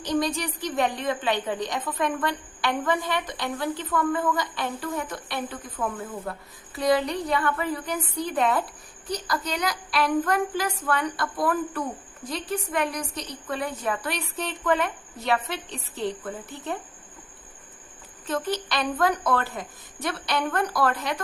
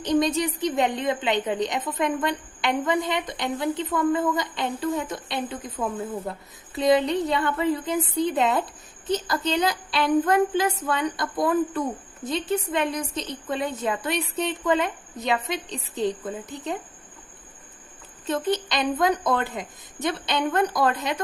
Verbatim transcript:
Images की value apply कर ली, F of N one N one है तो एन वन की फॉर्म में होगा, एन टू है तो एन टू की फॉर्म में होगा। क्लियरली यहाँ पर यू कैन सी दैट कि अकेला N one plus one upon two ये किस वैल्यूज के इक्वल है, या तो इसके इक्वल है या फिर इसके इक्वल है, ठीक है, क्योंकि एन वन ऑड है। जब एन वन ऑड है तो